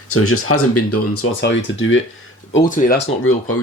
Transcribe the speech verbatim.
So it just hasn't been done, so I'll tell you to do it. Ultimately, that's not real coaching.